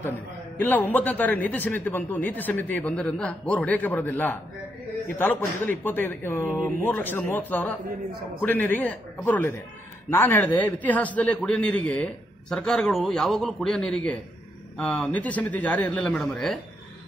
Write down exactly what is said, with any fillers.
ಇಲ್ಲ ಒಂಬತ್ತನೇ ತಾರೀಕು ನೀತಿ ಸಮಿತಿ ಬಂತು, ನೀತಿ ಸಮಿತಿ ಬಂದರಿಂದ ಬೋರ್ ಹೊಡೆಯಕ್ಕೆ ಬರೋದಿಲ್ಲ. ಈ ತಾಲೂಕು ಪಂಚಾಯತಿಯಲ್ಲಿ ಇಪ್ಪತ್ತೈದು ಮೂರು ಲಕ್ಷದ ಮೂವತ್ತು ಸಾವಿರ ಕುಡಿಯ ನೀರಿಗೆ ಅಪ್ರೂವಲ್ ಇದೆ. ನಾನು ಹೇಳಿದೆ, ಇತಿಹಾಸದಲ್ಲೇ ಕುಡಿಯ ನೀರಿಗೆ ಸರ್ಕಾರಗಳು ಯಾವಾಗಲೂ ಕುಡಿಯ ನೀರಿಗೆ ನೀತಿ ಸಮಿತಿ ಜಾರಿ ಇರಲಿಲ್ಲ ಮೇಡಮ್ ಅವರೇ.